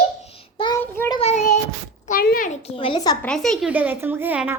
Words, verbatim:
ഇങ്ങോട്ട് കണ്ണടക്കി വല്ല സർപ്രൈസ് ആയിക്കോട്ടെ നമുക്ക് കാണാം.